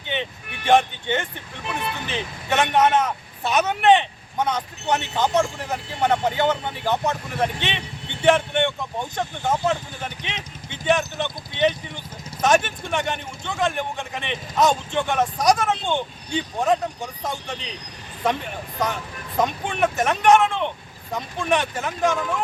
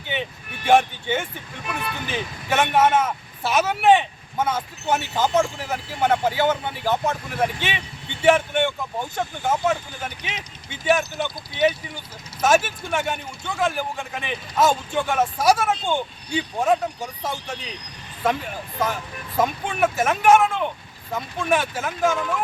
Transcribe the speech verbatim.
విద్యార్థి జేఏసీ పిలుపునిస్తుంది. తెలంగాణ సాధనే మన అస్తిత్వాన్ని కాపాడుకునేదానికి, మన పర్యావరణాన్ని కాపాడుకునేదానికి, విద్యార్థుల యొక్క భవిష్యత్తును కాపాడుకునేదానికి, విద్యార్థులకు పిహెచ్డీలు సాధించుకున్నా కానీ ఉద్యోగాలు లేవు కనుకనే ఆ ఉద్యోగాల సాధనకు ఈ పోరాటం కొనసాగుతుంది. సంపూర్ణ తెలంగాణను సంపూర్ణ తెలంగాణను